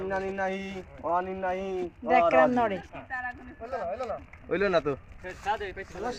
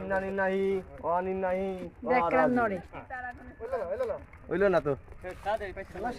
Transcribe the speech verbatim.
নানি নাই অনি নাই দেখরাম নড়ে হইলো না তো